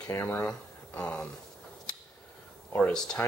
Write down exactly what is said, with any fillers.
camera um, or his time